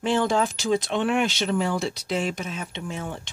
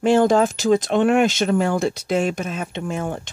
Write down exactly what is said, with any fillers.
mailed off to its owner. I should have mailed it today, but I have to mail it